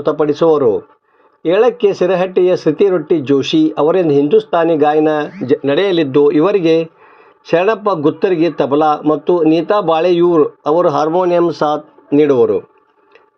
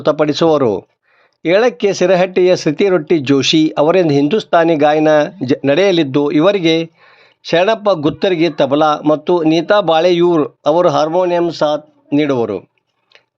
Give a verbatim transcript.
ಹೊರತುಪಡಿಸುವರು. ಏಳಕ್ಕೆ ಸಿರಹಟ್ಟಿಯ ಶ್ರುತಿರೊಟ್ಟಿ ಜೋಶಿ ಅವರಿಂದ ಹಿಂದೂಸ್ತಾನಿ ಗಾಯನ ಜ ನಡೆಯಲಿದ್ದು ಇವರಿಗೆ ಶರಣಪ್ಪ ಗುತ್ತರಿಗೆ ತಬಲಾ ಮತ್ತು ನೀತಾ ಬಾಳೆಯೂರ್ ಅವರು ಹಾರ್ಮೋನಿಯಂ ಸಾಥ್ ನೀಡುವರು.